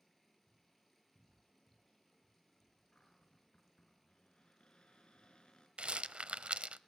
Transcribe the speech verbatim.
(no speech)